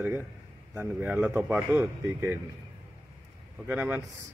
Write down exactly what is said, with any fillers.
దాన్ని వేళ్లతో పాటు పీకేయండి. ఓకేనా ఫ్రెండ్స్?